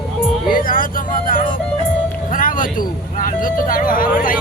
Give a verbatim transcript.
એ દાડો તો દાડો ખરાબ હતું, હાલ તો દાડો સારો